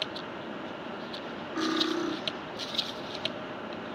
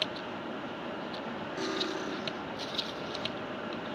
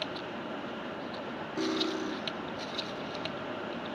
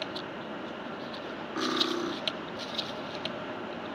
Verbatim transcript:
(no speech)